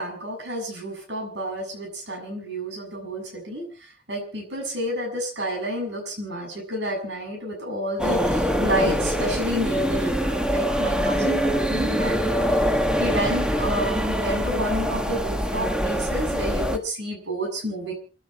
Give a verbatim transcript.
Bangkok has rooftop bars with stunning views of the whole city. Like people say that the skyline looks magical at night with all the lights, especially near the river. Like we went, uh, we went to one of the rooftop places where you could see boats moving